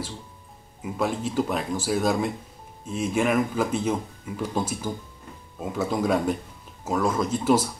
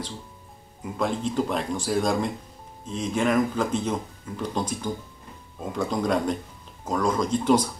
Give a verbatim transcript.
un palillito para que no se desarme y llenar un platillo, un platoncito o un platón grande con los rollitos